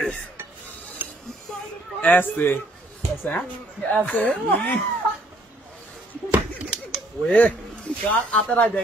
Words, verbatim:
Este. Este? Este? Weh. Kak, apa aja?